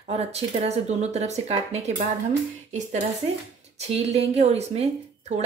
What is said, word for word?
और अच्छी तरह से दोनों तरफ से काटने के बाद हम इस तरह से छील लेंगे और इसमें थोड़ा